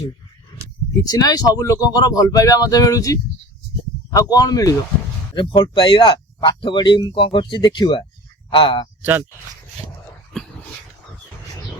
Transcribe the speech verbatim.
କିଛି ନାହିଁ, ସବୁ ଲୋକଙ୍କର ଭଲ ପାଇବା ମତେ ମିଳୁଛି, ଆଉ କଣ ମିଳିବ? ଭଲ ପାଇବା ପାଠ ପଢି ମୁଁ କଣ କରୁଛି ଦେଖିବା। ଆ ଚାଲ।